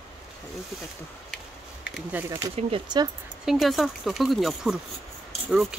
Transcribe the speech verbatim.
여기가 또 빈자리가 또 생겼죠? 생겨서 또 흙은 옆으로 이렇게